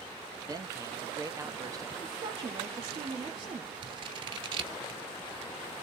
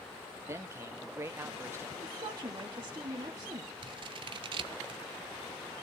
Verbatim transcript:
Then came a great outburst of, "I thought you liked the Stevie Nicks."